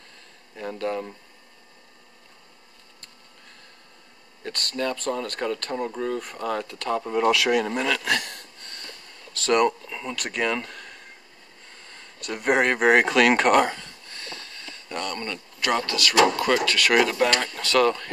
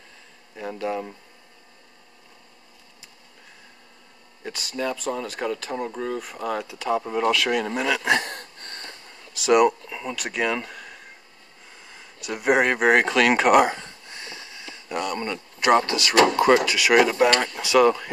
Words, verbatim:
and um, it snaps on. It's got a tunnel groove uh, at the top of it. I'll show you in a minute. So once again, it's a very very clean car. uh, I'm going to drop this real quick to show you the back. So